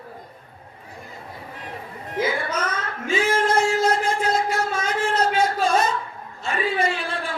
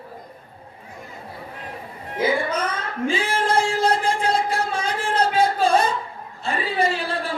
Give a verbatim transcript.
ನೀರ ಇಲ್ಲದ ಜಲಕ ಮಾಗಿರಬೇಕು, ಅರಿವೆ ಇಲ್ಲದ